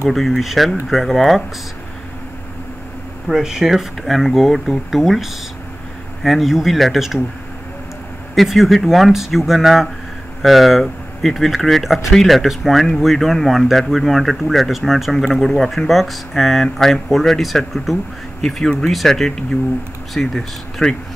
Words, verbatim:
Go to U V shell, drag a box, press shift and go to tools and U V lattice tool. If you hit once, you gonna uh, it will create a three lattice point. We don't want that, we want a two lattice point. So I'm gonna go to option box and I am already set to two. If you reset it, you see this three.